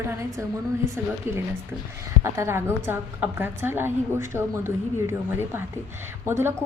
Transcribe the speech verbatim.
आणायचं म्हणून हे सगळं केलेलं असतं. आता राघवचा अपघात झाला ही गोष्ट मधू ही व्हिडिओमध्ये पाहते. मधूला खूप